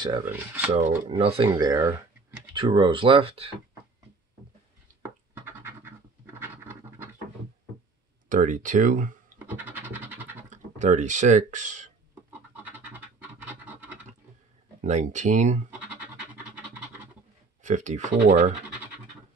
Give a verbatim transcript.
seven. So nothing there. Two rows left. thirty-two, thirty-six, nineteen, fifty-four,